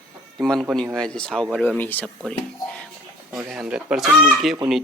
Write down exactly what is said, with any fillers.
কিমান কণী হয় আজি চাওঁ বাৰু আমি হিচাপ কৰি। হাণ্ড্ৰেড পাৰ্চেণ্ট মুৰ্গীয়ে কণী